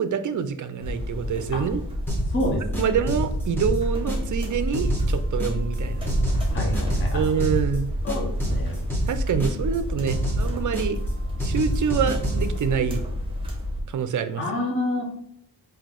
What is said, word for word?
だけの時間がないっていうことですよね。そうですね。あくまでも移動のついでにちょっと読むみたいな。はいはいはい。うん。そうですね。確かにそれだとね、あんまり集中はできてない可能性あります。あ